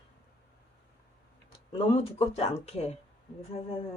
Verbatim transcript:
너무 두껍지 않게 살살살